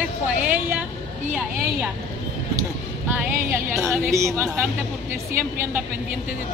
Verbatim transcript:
Dejo a ella y a ella. A ella le agradezco bastante porque siempre anda pendiente de